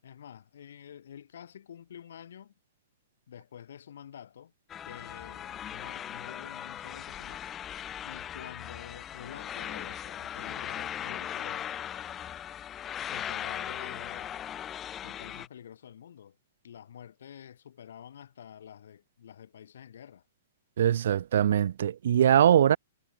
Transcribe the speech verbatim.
Es más, él, él casi cumple un año después de su mandato, que fue el primero de marzo, y cuando él asumió, era el país más peligroso del mundo. Las muertes superaban hasta las de, las de países en guerra. Exactamente. Y ahora